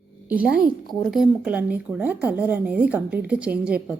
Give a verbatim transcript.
ఇలా ఈ కూరగాయ ముక్కలన్నీ కూడా కలర్ అనేది కంప్లీట్గా చేంజ్ అయిపోతాయి.